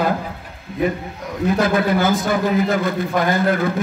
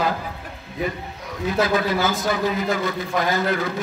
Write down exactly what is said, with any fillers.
ఈత కొట్టి non stop ఈత కొట్టి ఫైవ్ హండ్రెడ్ రూపీస్